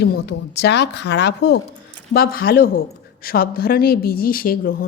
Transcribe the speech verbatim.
মতো যা খারাপ হোক বা ভালো হোক সব ধরনের বীজই সে গ্রহণ